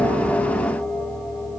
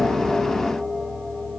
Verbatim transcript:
(no speech)